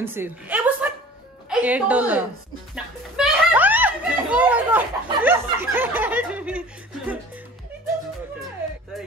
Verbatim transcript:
It was like eight dollars. No. Oh my god! You scared me. It doesn't work.